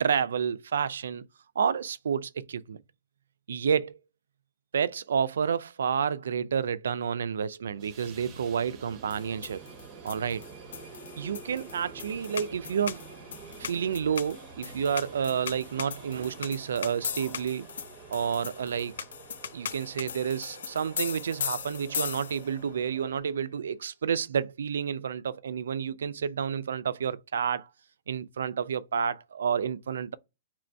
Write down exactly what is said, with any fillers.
travel, fashion, or sports equipment. Yet, pets offer a far greater return on investment because they provide companionship. All right, you can actually, like, if you are feeling low, if you are uh, like not emotionally s- uh, stably, or uh, like you can say there is something which has happened which you are not able to bear, you are not able to express that feeling in front of anyone, you can sit down in front of your cat, in front of your pet, or in front